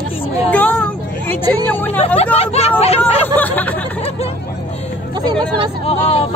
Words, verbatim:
Go! I-chill nyo muna. Oh, go, go, go! Kasi mas mas, oo.